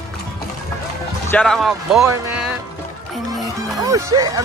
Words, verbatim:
Shout out my boy, man. Oh shit.